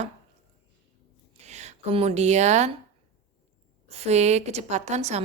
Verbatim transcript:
Kemudian V kecepatan sama